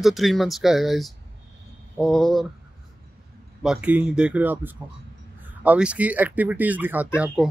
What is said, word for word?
तो three months का है गाइस। और बाकी देख रहे हो आप इसको। अब इसकी एक्टिविटीज दिखाते हैं आपको।